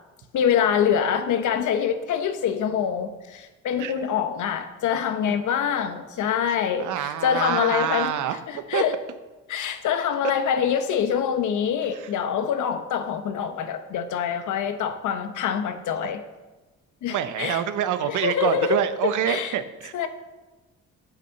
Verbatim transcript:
มีเวลาเหลือในการใช้ชีวิตแค่ยี่สิบสี่ชั่วโมงเป็นคุณอ๋องอ่ะจะทำไงบ้างใช่จะทำอะไรไปจะทำอะไรภายในยี่สิบสี่ชั่วโมงนี้เดี๋ยวคุณอ๋องตอบของคุณอ๋องก่อนเดี๋ยวเดี๋ยวจอยค่อยตอบฟังทางฝั่งจอยแหมเอาไม่เอาของตัวเองก่อนด้วยโอเค